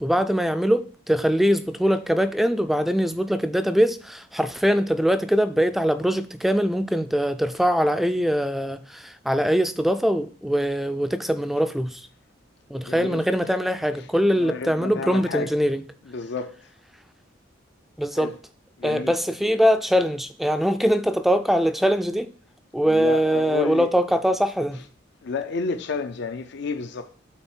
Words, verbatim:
وبعد ما يعمله تخليه يظبطه لك كباك اند، وبعدين يظبط لك الداتابيز. حرفيا انت دلوقتي كده بقيت على بروجكت كامل ممكن ت- ترفعه على اي على اي استضافة و... و- وتكسب من وراه فلوس. متخيل؟ من غير بالظبط. ما تعمل اي حاجة، كل اللي من غير ما بتعمله تعمل برومبت حاجة. انجينيرنج. بالظبط. حلو. بالظبط. آه، جميل. بس في بقى تشالنج، يعني ممكن انت تتوقع التشالنج دي و... لا، قول ولو لي. توقعتها صح ده. لا، ايه اللي تشالنج؟ يعني في ايه بالظبط؟